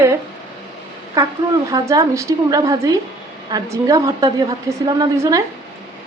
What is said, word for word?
কাঁকরোল ভাজা, মিষ্টি কুমড়া ভাজি আর ঝিঙ্গা ভর্তা দিয়ে ভাত খেয়েছিলাম না দুইজনে।